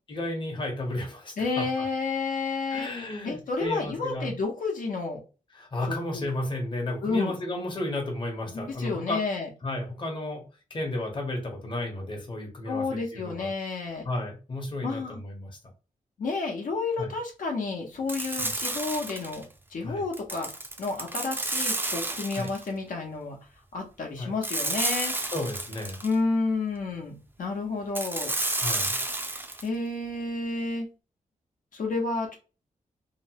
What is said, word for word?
意外に、はい、食べれましえた。え。え、それ組みは合わせが岩手独自のああ、かもしれ食ませんね。なんか組み合わうん。せが面白いなと思いました。あの、ですよほかね。はい、他の県では食べれたことないので、そういう組み合わせっそうですよていうのが、ね。はい、面白いなとまあ、思いました。ね、いろいろはい。確かにそういう地方での地はい。方とかの新しいこう組み合はい。わせみたいのはあったりはい。しますよね。そうですね。うーん、なるほど。はい。へえ。それは